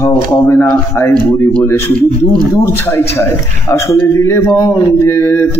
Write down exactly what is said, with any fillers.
কবে না আই বুড়ি বলে শুধু দূর দূর ছাই ছাই, আসলে দিলে বন যে